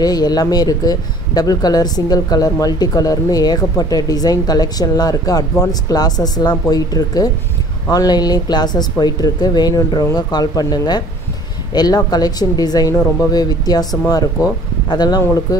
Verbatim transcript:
எல்லாமே இருக்குது. Double colour, single colour, multi கலர்னு ஏகப்பட்ட டிசைன் கலெக்ஷன்லாம் இருக்குது. அட்வான்ஸ் கிளாஸஸ்லாம் போயிட்டுருக்கு. ஆன்லைன்லேயும் கிளாஸஸ் போயிட்டுருக்கு. வேணுன்றவங்க கால் பண்ணுங்கள். எல்லா கலெக்ஷன் டிசைனும் ரொம்பவே வித்தியாசமாக இருக்கும். அதெல்லாம் உங்களுக்கு